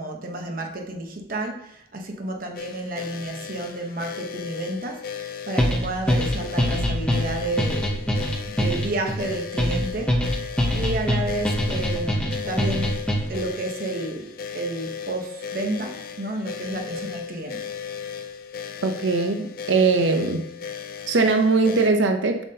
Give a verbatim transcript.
temas de marketing digital, así como también en la alineación del marketing y ventas, para que puedan realizar la trazabilidad de, del viaje del cliente y a la vez eh, también de lo que es el, el post-venta, ¿no? Lo que es la atención al cliente. Ok, eh, suena muy interesante.